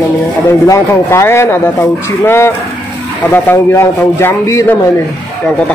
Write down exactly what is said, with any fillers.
Ada yang bilang tahu kain, ada tahu Cina, ada tahu bilang tahu Jambi namanya, yang kotak